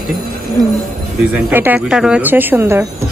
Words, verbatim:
ডিজাইনটা এটা একটা রয়েছে সুন্দর।